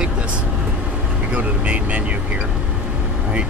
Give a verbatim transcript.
Take this. We go to the main menu here, right?